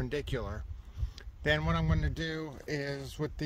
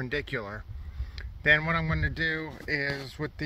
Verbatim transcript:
perpendicular. Then what I'm going to do is with the